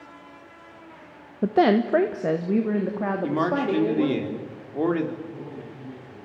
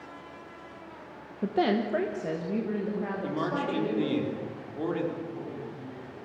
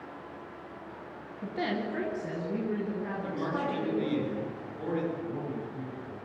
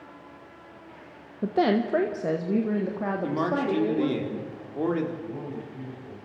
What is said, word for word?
But then Frank says we were in the crowd that was fighting. He marched into the boarded